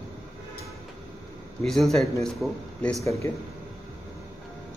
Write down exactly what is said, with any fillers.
middle side में इसको place करके